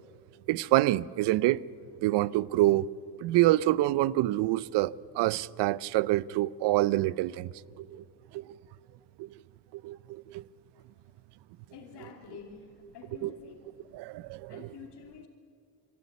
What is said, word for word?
It's funny, isn't it? We want to grow, but we also don't want to lose the us that struggled through all the little things. Exactly. I feel the same. And future may